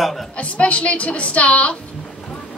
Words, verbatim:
Especially to the staff.